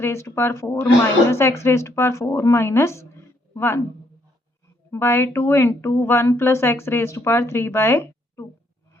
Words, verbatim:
raised to power four minus x raised to power four minus one by two into one plus x raised to power three by two.